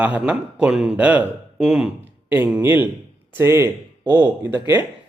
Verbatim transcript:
ഉദാഹരണം കൊണ്ട്, ഉം, എങ്കിൽ, ചേ, ഓ ഇതൊക്കെ